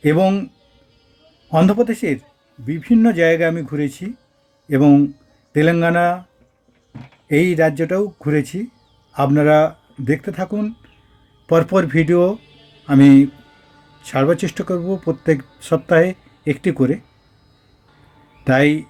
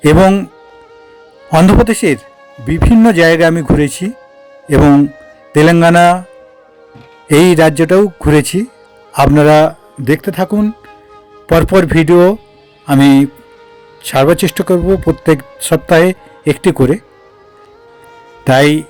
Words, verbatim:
এবং অন্ধ্রপ্রদেশের বিভিন্ন জায়গায় আমি ঘুরেছি এবং তেলেঙ্গানা এই রাজ্যটাও ঘুরেছি। আপনারা দেখতে থাকুন, পরপর ভিডিও আমি ছাড়বার চেষ্টা করব প্রত্যেক সপ্তাহে একটি করে। তাই